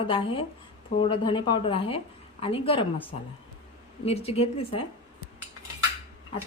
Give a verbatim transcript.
आहे, थोडं धने पावडर आहे आणि गरम मसाला, मिरची घेतलीच आहे।